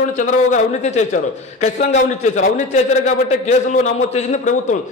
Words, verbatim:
చంద్రబాబు గారు అవినీతి చేశారు, ఖచ్చితంగా అవినీతి చేశారు. అవినీతి చేశారు కాబట్టి కేసులు నమోదు చేసింది ప్రభుత్వం.